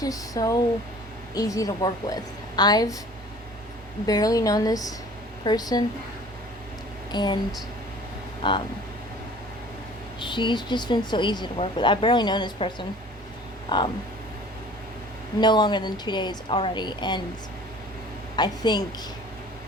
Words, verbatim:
just so easy to work with. I've barely known this person, and um, she's just been so easy to work with. I've barely known this person um, no longer than two days already, and I think